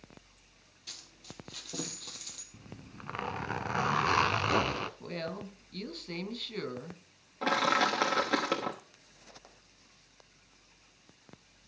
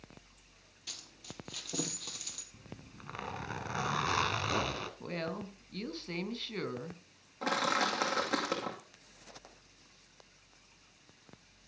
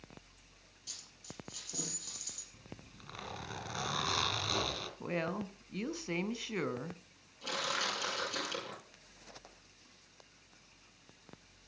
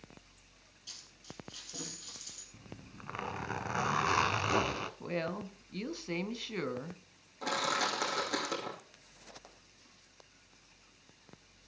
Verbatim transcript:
Well, you seem sure.